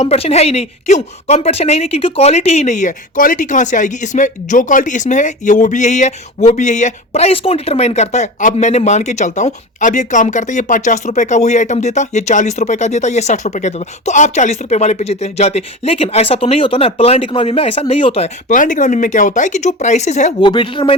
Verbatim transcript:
Competition है ही नहीं। क्यों कंपटीशन है ही नहीं? क्योंकि क्वालिटी ही नहीं है। क्वालिटी कहां से आएगी? इसमें जो क्वालिटी इसमें है ये वो भी यही है, वो भी यही है। प्राइस कौन डिटरमाइन करता है? अब मैंने मान के चलता हूं, अब ये काम करता है, ये पचास रुपए का वही आइटम देता, ये चालीस रुपए का देता, ये साठ रुपए का देता, तो आप चालीस रुपए वाले पे जाते जाते लेकिन ऐसा तो नहीं होता ना। प्लान्ड इकोनॉमी में ऐसा नहीं होता है। प्लान्ड इकोनॉमी में क्या होता है कि जो प्राइसेस है वो भी डिटरमाइन